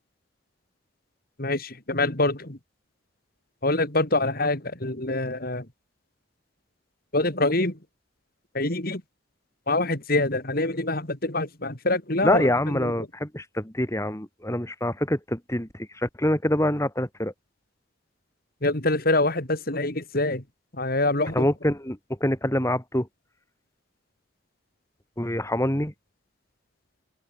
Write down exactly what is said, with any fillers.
ماشي جمال برضو. اقول لك برضو على حاجه، ال- الواد ابراهيم هيجي مع واحد زياده، هنعمل ايه بقى؟ هنبدله مع الف- مع الفرقه كلها لا ولا يا عم، انا هنخلي؟ ما بحبش التبديل يا عم، انا مش مع فكره التبديل دي. شكلنا كده بقى نلعب ثلاث فرق. يا ابني تلات فرق، واحد بس اللي هيجي ازاي؟ هيلعب احنا لوحده؟ ممكن ممكن نكلم عبده وحماني